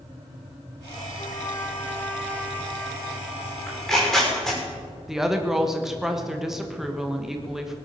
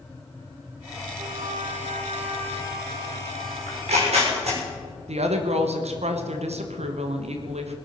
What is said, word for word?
The other girls expressed their disapproval and equally